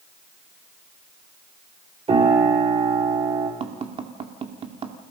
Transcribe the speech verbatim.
(no speech)